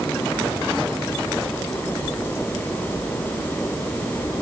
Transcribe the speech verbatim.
(no speech)